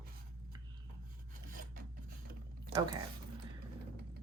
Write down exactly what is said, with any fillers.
Okay.